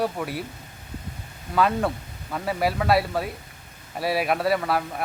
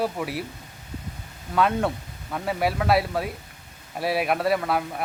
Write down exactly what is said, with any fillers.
പൊടിയും മണ്ണും മണ്ണ് മേൽമണ്ണായാലും മതി അല്ലെങ്കിൽ കണ്ടത്തിലെ മണ്ണ